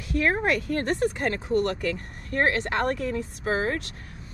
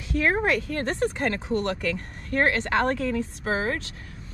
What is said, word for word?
Here, right here, this is kind of cool looking. Here is Allegheny spurge.